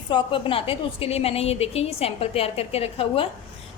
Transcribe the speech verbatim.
Frock पर बनाते हैं तो उसके लिए मैंने ये देखें ये सैंपल तैयार करके रखा हुआ है।